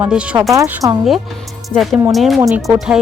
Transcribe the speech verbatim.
আমাদের সবার সঙ্গে যাতে মনের মণিকোঠায়